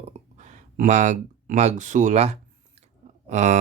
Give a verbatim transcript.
mag magsula. Uh,